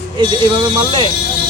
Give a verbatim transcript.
এই যে এইভাবে মারলে